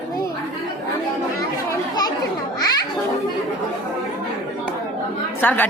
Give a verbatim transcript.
sir